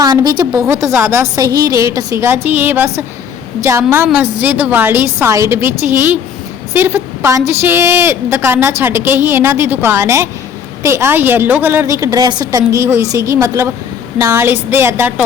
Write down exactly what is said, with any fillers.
ਦੁਕਾਨ ਵਿੱਚ ਬਹੁਤ ਜ਼ਿਆਦਾ ਸਹੀ ਰੇਟ ਸੀਗਾ ਜੀ। ਇਹ ਬਸ ਜਾਮਾ ਮਸਜਿਦ ਵਾਲੀ ਸਾਈਡ ਵਿੱਚ ਹੀ ਸਿਰਫ ਪੰਜ ਛੇ ਦੁਕਾਨਾਂ ਛੱਡ ਕੇ ਹੀ ਇਹਨਾਂ ਦੀ ਦੁਕਾਨ ਹੈ। ਤੇ ਆ ਯੈਲੋ ਕਲਰ ਦੀ ਇੱਕ ਡਰੈਸ ਟੰਗੀ ਹੋਈ ਸੀਗੀ, ਮਤਲਬ ਨਾਲ ਇਸ ਦੇ ਐਦਾਂ